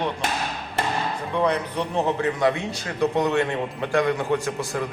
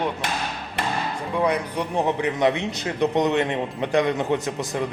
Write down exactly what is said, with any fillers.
Забиваємо з одного бревна в інше, до половини, от метелик знаходиться посередині.